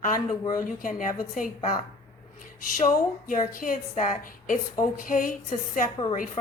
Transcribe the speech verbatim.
and the world you can never take back. Show your kids that it's okay to separate from